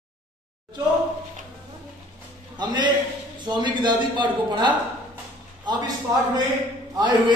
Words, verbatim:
बच्चों, हमने स्वामी की दादी पाठ को पढ़ा। अब इस पाठ में आए हुए